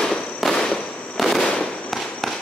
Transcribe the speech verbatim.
(no speech)